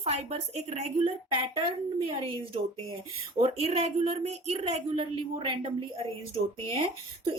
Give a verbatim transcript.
Fibres एक regular pattern में arranged होते हैं और इररेगुलर में इररेगुलरली वो रैंडमली अरेंज्ड होते हैं। तो